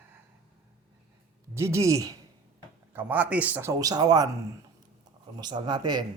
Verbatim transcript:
G G. Kamatis sa sausawan. Almusal natin.